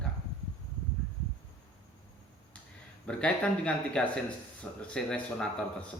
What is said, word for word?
Berkaitan dengan tiga sens resonator tersebut,